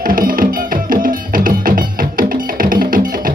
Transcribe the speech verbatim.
(no speech)